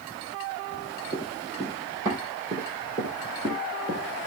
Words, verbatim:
(no speech)